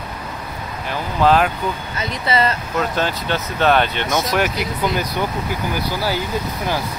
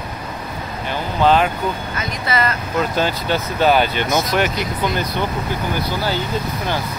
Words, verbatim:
É um marco ali tá... importante da cidade. Não foi aqui que começou, porque começou na Ilha de França.